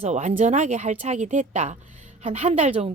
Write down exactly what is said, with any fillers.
완전하게 할착이 됐다. 한 한 달 정도